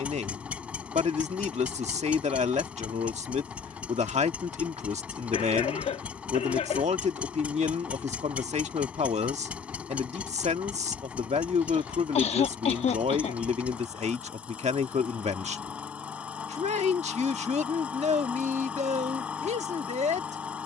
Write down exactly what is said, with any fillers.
name, but it is needless to say that I left General Smith with a heightened interest in the man, with an exalted opinion of his conversational powers, and a deep sense of the valuable privileges we enjoy in living in this age of mechanical invention. Strange you shouldn't know me, though, isn't it?